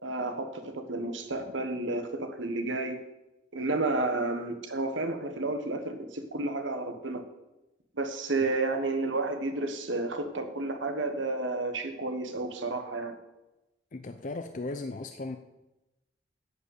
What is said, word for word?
احط خطط للمستقبل، خطط للي جاي. انما هو فاهم احنا في الاول وفي الاخر بنسيب كل حاجه على ربنا. بس يعني ان الواحد يدرس خطه لكل حاجه ده شيء كويس أوي بصراحه يعني. انت بتعرف توازن اصلا